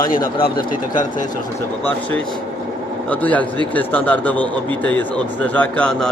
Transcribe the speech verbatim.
Panie, naprawdę w tej tokarce jest, proszę sobie popatrzeć. No tu jak zwykle standardowo obite jest od zderzaka na